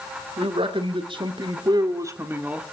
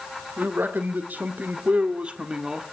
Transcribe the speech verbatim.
We reckoned that something queer was coming off.